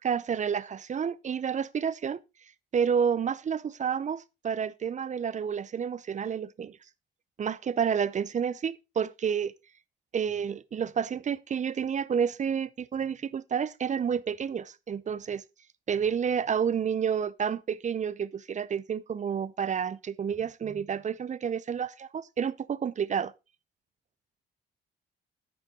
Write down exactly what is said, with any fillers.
técnicas de relajación y de respiración, pero más las usábamos para el tema de la regulación emocional en los niños, más que para la atención en sí, porque eh, los pacientes que yo tenía con ese tipo de dificultades eran muy pequeños. Entonces, pedirle a un niño tan pequeño que pusiera atención como para, entre comillas, meditar, por ejemplo, que a veces lo hacíamos, era un poco complicado.